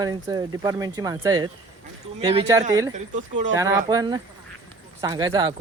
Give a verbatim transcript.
डिपार्टमेंटची माणसं आहेत ते विचारतील, त्यांना आपण सांगायचं